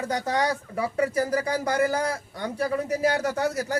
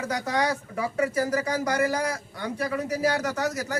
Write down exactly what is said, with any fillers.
अर्धा तास डॉक्टर चंद्रकांत बारेला आमच्याकडून त्यांनी अर्धा तास घेतला.